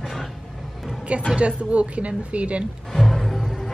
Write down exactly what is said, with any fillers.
Guess who does the walking and the feeding?